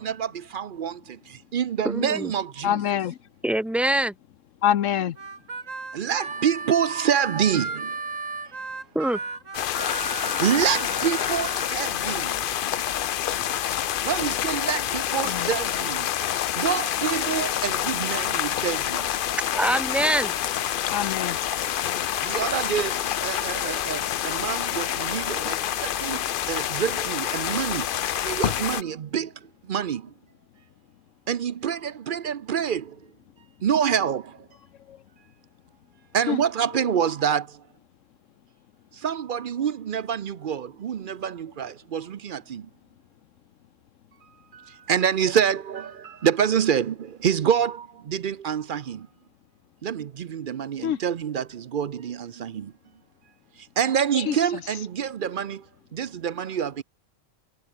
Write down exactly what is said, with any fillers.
never be found wanting. In the name of Jesus. Amen. Amen. Amen. Let people serve thee. Mm. Let people serve thee. When we say let people serve thee, both evil and good men will serve you. Amen. Amen. The other day, uh, uh, uh, uh, a man was needed uh, breakthrough and money. He got money, a big money. And he prayed and prayed and prayed. No help. And what happened was that somebody who never knew God, who never knew Christ, was looking at him. And then he said, the person said, his God didn't answer him. Let me give him the money and tell him that his God didn't answer him. And then he Jesus. came and he gave the money. This is the money you have been